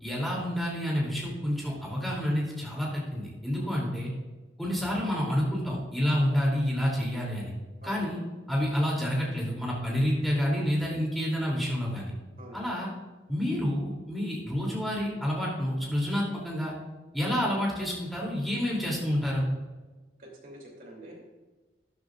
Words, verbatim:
ఎలా ఉండాలి అనే విషయం కొంచెం అవగాహన అనేది చాలా తగ్గింది. ఎందుకు అంటే కొన్నిసార్లు మనం అనుకుంటాం ఇలా ఉండాలి, ఇలా చేయాలి అని. కానీ అవి అలా జరగట్లేదు. మన పని రీత్యా గాని లేదా ఇంకేదైనా విషయంలో గాని. అలా మీరు మీ రోజువారీ అలవాటును సృజనాత్మకంగా ఎలా అలవాటు చేసుకుంటారు? ఏమేమి చేస్తూ ఉంటారు? ఖచ్చితంగా చెప్తానండి.